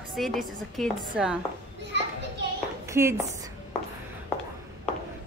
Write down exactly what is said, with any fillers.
See, this is a kids, uh, kids